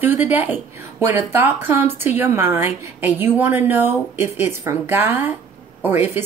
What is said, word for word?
through the day. When a thought comes to your mind and you want to know if it's from God or if it's